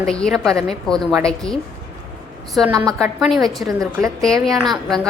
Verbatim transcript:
அந்த ஈரப்பதமே போதும் வடைக்கு. ஸோ நம்ம கட் பண்ணி வச்சுருந்துருக்குள்ள தேவையான வெங்காயம்